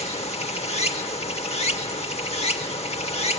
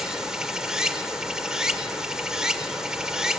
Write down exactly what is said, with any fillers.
(no speech)